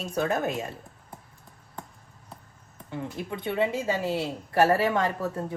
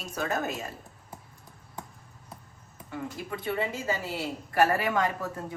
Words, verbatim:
Baking soda వేయాలి. ఇప్పుడు చూడండి దాని కలరే మారిపోతుంది.